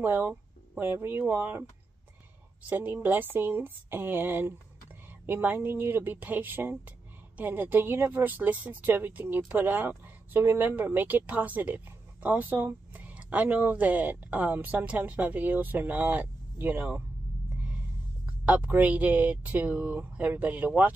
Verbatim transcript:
well wherever you are, sending blessings and reminding you to be patient, and that the universe listens to everything you put out. So remember, make it positive. Also, I know that um, sometimes my videos are not, you know, upgraded to everybody to watch